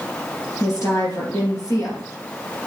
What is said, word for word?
Miss Diver didn't see him.